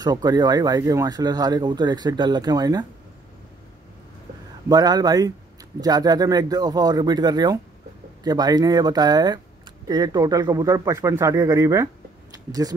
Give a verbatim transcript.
शौक करिए भाई, भाई के माशाल्लाह सारे कबूतर एक से एक डाल रखे हैं भाई ने। बहरहाल भाई जाते जाते मैं एक दफ़ा और रिपीट कर रहा हूँ कि भाई ने ये बताया है कि ये टोटल कबूतर पचपन साठ के करीब है, जिसमें